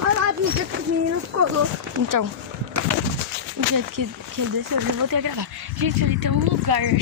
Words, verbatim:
A amiga que os meninos colocou. Então, o jeito que, que ele desceu, eu vou ter a gravar. Gente, ali tem um lugar.